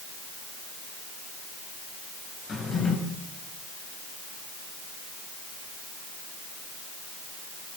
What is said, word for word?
(no speech)